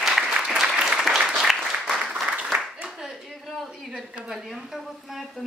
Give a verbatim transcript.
Это играл Игорь Коваленко вот на этом.